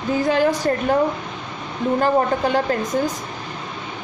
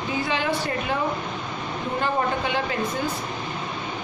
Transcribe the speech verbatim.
These are the Staedtler Luna watercolor pencils.